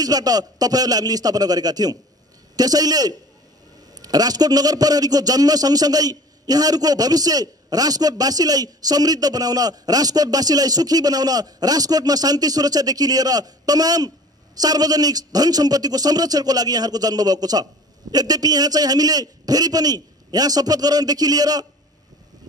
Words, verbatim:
बाट तपाईहरुलाई हामीले स्थापना गरेका थियौं। त्यसैले राजकोट नगर प्रहरीको जन्म सँगसँगै यहाँहरुको भविष्य राजकोटवासीलाई समृद्ध बनाउन, राजकोटवासीलाई सुखी बनाउन, राजकोटमा शान्ति सुरक्षादेखि लिएर तमाम सार्वजनिक धन सम्पत्तिको संरक्षणको लागि यहाँहरुको जन्म भएको छ। यद्यपि यहाँ चाहिँ हामीले फेरि पनि यहाँ शपथ ग्रहणदेखि लिएर